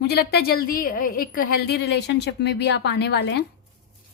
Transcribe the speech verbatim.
मुझे लगता है जल्दी एक हेल्दी रिलेशनशिप में भी आप आने वाले हैं।